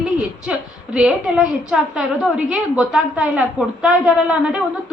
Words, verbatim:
ಹೆಚ್ಚು ರೇಟ್ ಎಲ್ಲ ಹೆಚ್ಚಾಗ್ತಾ ಇರೋದು ಅವರಿಗೆ ಗೊತ್ತಾಗ್ತಾ ಇಲ್ಲ, ಕೊಡ್ತಾ ಇದ್ದಾರಲ್ಲ ಅನ್ನೋದೇ ಒಂದು